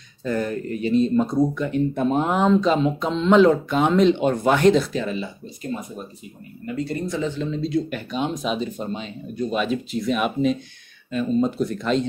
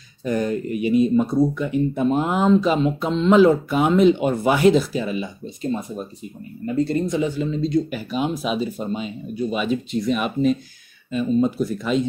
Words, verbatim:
यानी मकरूह का इन तमाम का मुकम्मल और कामिल और वाहिद इख्तियार अल्लाह को, इसके मासिवा किसी को नहीं है। नबी करीम सल्लल्लाहु अलैहि वसल्लम ने भी जो अहकाम सादिर फरमाए हैं, जो वाजिब चीज़ें आपने उम्मत को सिखाई हैं,